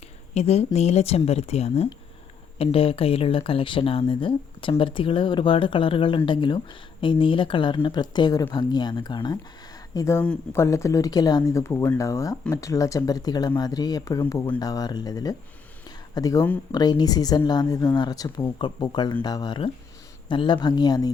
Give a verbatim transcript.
ഇത് നീല ചെമ്പരത്തിയാണ്. എൻ്റെ കയ്യിലുള്ള കളക്ഷനാണിത്. ചെമ്പരത്തികൾ ഒരുപാട് കളറുകളുണ്ടെങ്കിലും ഈ നീല കളറിന് പ്രത്യേക ഒരു ഭംഗിയാണ് കാണാൻ. ഇതും കൊല്ലത്തിലൊരിക്കലാണ് ഇത് പൂവുണ്ടാവുക. മറ്റുള്ള ചെമ്പരത്തികളെ മാതിരി എപ്പോഴും പൂവുണ്ടാവാറില്ല. ഇതിൽ അധികവും റെയിനി സീസണിലാണ് ഇത് നിറച്ച് പൂക്കൾ പൂക്കൾ ഉണ്ടാവാറ്. നല്ല ഭംഗിയാണ്